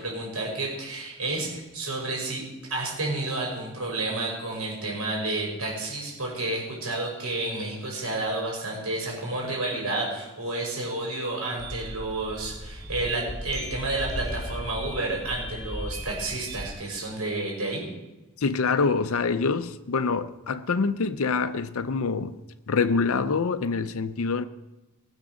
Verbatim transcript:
preguntar que es sobre si has tenido algún problema con el tema de taxis, porque he escuchado que en México se ha dado bastante esa como rivalidad o ese odio ante los el, el tema de la plataforma Uber ante los taxistas que son de, de ahí. Sí, claro, o sea, ellos, bueno, actualmente ya está como regulado en el sentido